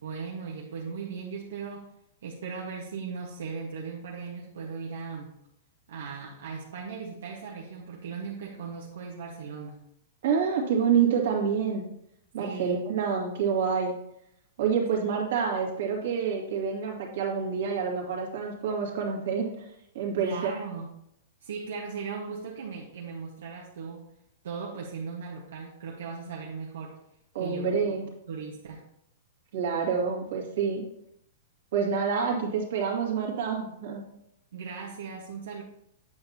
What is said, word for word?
Bueno, oye, pues muy bien, yo espero, espero a ver si, no sé, dentro de un par de años puedo ir a, a, a España a visitar esa región, porque lo único que conozco es Barcelona. Ah, qué bonito también. Sí, Barcelona, qué guay. Oye, pues sí, Marta, espero que, que vengas aquí algún día y a lo mejor hasta nos podemos conocer en persona. claro. Sí, claro, sería un gusto que me, que me mostraras tú todo, pues siendo una local. Creo que vas a saber mejor que yo Hombre, como turista. claro, pues sí. Pues nada, aquí te esperamos, Marta. Gracias, un saludo.